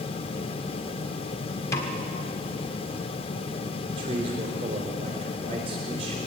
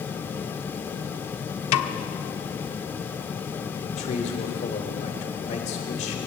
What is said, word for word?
Trees with full of light speech.